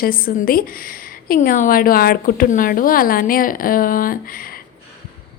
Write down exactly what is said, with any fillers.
చేస్తుంది. ఇంకా వాడు ఆడుకుంటున్నాడు. అలానే